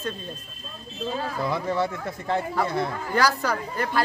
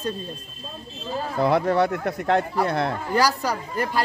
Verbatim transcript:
से भी है सर। तो हद में बात इसका शिकायत किए हैं? Yes sir.